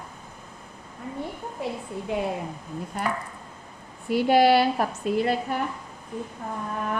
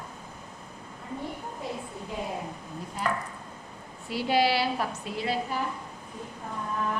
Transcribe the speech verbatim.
อันนี้ก็เป็นสีแดงเห็นไหมคะสีแดงกับสีอะไรคะสีขาว